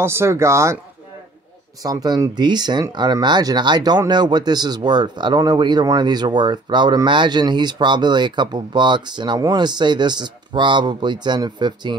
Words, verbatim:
Also got something decent, I'd imagine. I don't know what this is worth. I don't know what either one of these are worth, but I would imagine he's probably like a couple bucks, and I want to say this is probably ten to fifteen.